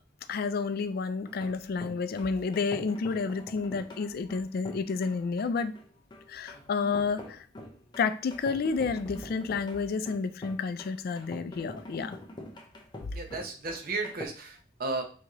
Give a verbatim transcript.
has only one kind of language. I mean, they include everything that is it is it is in India, but uh, practically there are different languages and different cultures are there here. Yeah. Yeah, that's that's weird because uh,